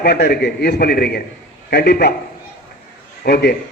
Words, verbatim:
பாட்டு இருக்கு யூஸ் பண்ணிடுறீங்க கண்டிப்பா. ஓகே.